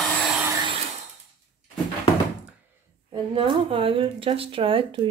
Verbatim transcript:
And now I will just try to